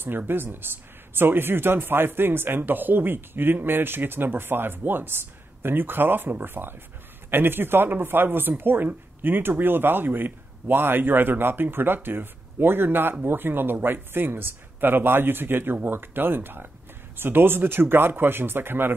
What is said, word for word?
in your business. So if you've done five things and the whole week you didn't manage to get to number five once, then you cut off number five. And if you thought number five was important, you need to reevaluate why you're either not being productive or you're not working on the right things that allow you to get your work done in time. So those are the two God questions that come out of